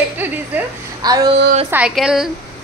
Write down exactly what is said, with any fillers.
দিছে আৰু চাইকেল